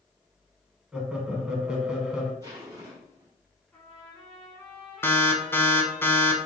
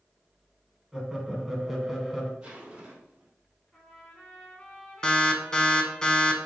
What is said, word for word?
(no speech)